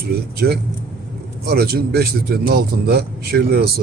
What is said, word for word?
sürece aracın beş litrenin altında şehirler arası